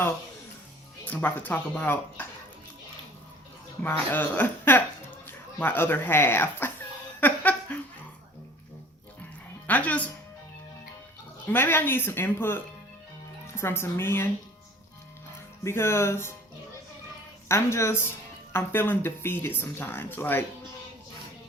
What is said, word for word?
Oh, I'm about to talk about my uh my other half. I just maybe I need some input from some men because I'm just I'm feeling defeated sometimes. Like